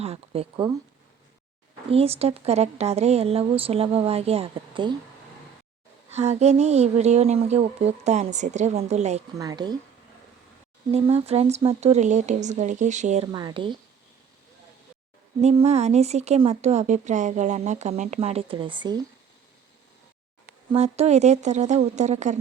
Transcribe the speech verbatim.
ಹಾಕಬೇಕು. ಈ step correct ಆದರೆ ಎಲ್ಲವೂ ಸುಲಭವಾಗಿ ಆಗುತ್ತೆ. ಹಾಗೆಯೇ ಈ ವಿಡಿಯೋ ನಿಮಗೆ ಉಪಯುಕ್ತ ಅನಿಸಿದರೆ ಒಂದು ಲೈಕ್ ಮಾಡಿ, ನಿಮ್ಮ ಫ್ರೆಂಡ್ಸ್ ಮತ್ತು ರಿಲೇಟಿವ್ಸ್ಗಳಿಗೆ ಶೇರ್ ಮಾಡಿ. ನಿಮ್ಮ ಅನಿಸಿಕೆ ಮತ್ತು ಅಭಿಪ್ರಾಯಗಳನ್ನು ಕಮೆಂಟ್ ಮಾಡಿ ತಿಳಿಸಿ. ಮತ್ತು ಇದೇ ಥರದ ಉತ್ತರ ಕರ್ನಾಟಕ